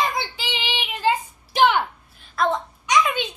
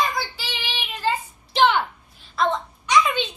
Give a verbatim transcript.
everything. Let's start our everything.